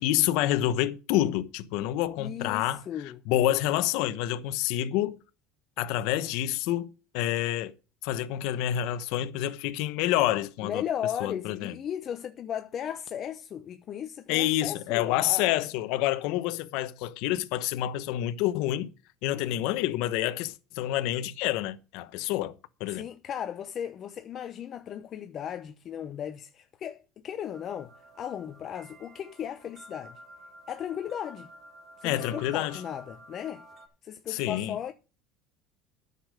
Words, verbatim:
isso vai resolver tudo. Tipo, eu não vou comprar Isso. boas relações, mas eu consigo, através disso, é, fazer com que as minhas relações, por exemplo, fiquem melhores com as outras pessoas, Melhores. por exemplo. E isso, você tiver até acesso, e com isso você É tem isso, é acesso o a. acesso. Agora, como você faz com aquilo, você pode ser uma pessoa muito ruim e não ter nenhum amigo, mas aí a questão não é nem o dinheiro, né? É a pessoa, por exemplo. Sim, cara, você, você imagina a tranquilidade que não deve ser. Porque, querendo ou não, a longo prazo, o que que é a felicidade? É a tranquilidade. Você É, não se preocupar com tranquilidade. nada, né? Você se preocupar Sim. só